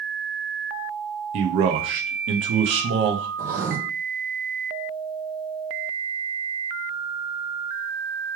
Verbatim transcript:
He rushed into a small